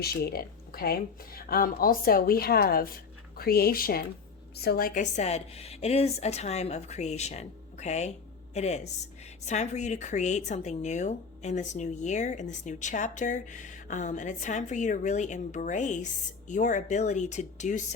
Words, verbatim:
appreciate it, okay? Um, also, we have creation. So like I said, it is a time of creation, okay? It is. It's time for you to create something new in this new year, in this new chapter. Um, and it's time for you to really embrace your ability to do so.